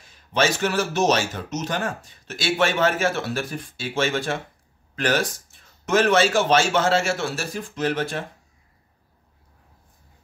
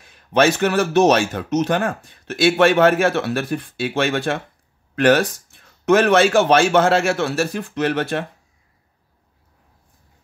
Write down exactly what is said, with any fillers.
Y square मतलब दो Y था, टू था ना, तो एक वाई बाहर गया तो अंदर सिर्फ एक वाई बचा, प्लस ट्वेल्व वाई का वाई बाहर आ गया तो अंदर सिर्फ ट्वेल्व बचा।